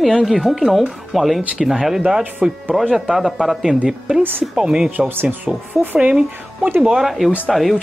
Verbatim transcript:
Yang Rokinon, uma lente que na realidade foi projetada para atender principalmente ao sensor full frame, muito embora eu estarei